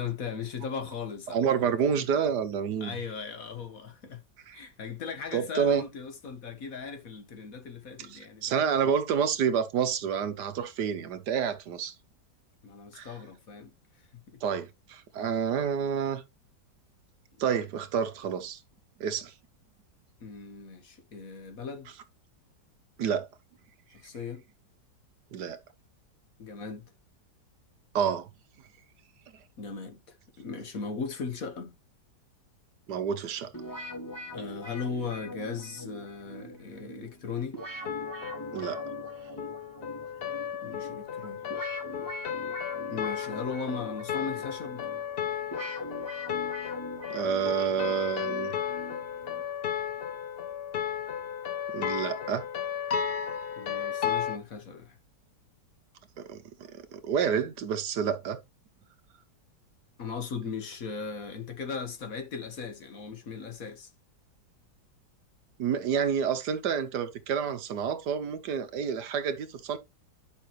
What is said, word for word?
انت مش متابع خالص عمر صح؟ مرموش ده ولا مين؟ ايوه ايوه هو. انا جبت لك حاجه طب سهله، تمام. قلت يا اسطى انت اكيد عارف الترندات اللي فاتت دي يعني، بس فاهم. انا انا قلت مصر يبقى في مصر بقى، انت هتروح فين يا ما انت قاعد في مصر؟ ما انا مستغرب فاهم. طيب. آه... طيب اخترت خلاص. اسأل. أمم، ماشي. آه، بلد. لا. شخصيه. لا. جماد. اه. جماد. ماشي، موجود في الشقه. موجود في الشقة. آه، هل هو جهاز آه، الكتروني؟ لا. مش الكتروني. ماشي، هل هو م- مصنوع من خشب؟ آه... لا. ما بيصنعش من خشب يعني. وارد بس لا. انا اقصد مش آه، انت كده استبعدت الاساس، يعني هو مش من الاساس. م- يعني اصل انت انت لو بتتكلم عن الصناعات فهو ممكن اي حاجة دي تتصنع